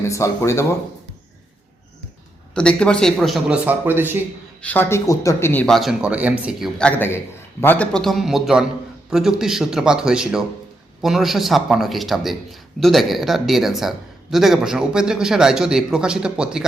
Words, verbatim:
আমি সলভ করে দেব। তো দেখতে পাচ্ছি এই প্রশ্নগুলো সলভ করে দিচ্ছি। সঠিক উত্তরটি নির্বাচন করো। এমসিকিউ এক দাগে, ভারতের প্রথম মুদ্রণ প্রযুক্তির সূত্রপাত হয়েছিল পনেরোশো ছাপ্পান্ন খ্রিস্টাব্দে। দু দাগের, এটা ডি এর অ্যান্সার। দু দাগের প্রশ্ন, উপেন্দ্র কিশোর রায়চৌধুরী প্রকাশিত পত্রিকা